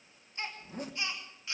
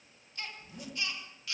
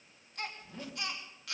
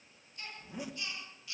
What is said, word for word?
(no speech)